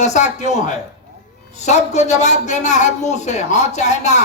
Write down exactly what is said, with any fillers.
ऐसा क्यों है? सबको जवाब देना है मुंह से, हाँ चाहे ना।